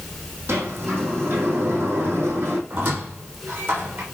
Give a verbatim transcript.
(no speech)